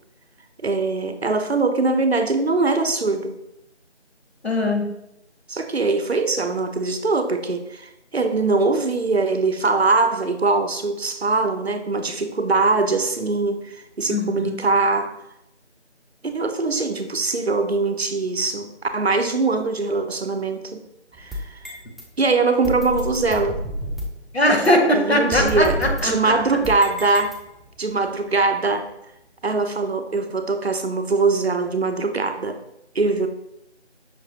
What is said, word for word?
É, ela falou que, na verdade, ele não era surdo. Ah. Só que aí foi isso, ela não acreditou, porque ele não ouvia, ele falava igual os surdos falam, né? Com uma dificuldade, assim, de se comunicar. E ela falou, gente, impossível alguém mentir isso. Há mais de um ano de relacionamento. E aí ela comprou uma vuvuzela. Um dia, de madrugada, de madrugada, ela falou, eu vou tocar essa vuvuzela de madrugada. E viu?